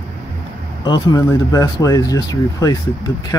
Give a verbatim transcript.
Ultimately, the best way is just to replace the, the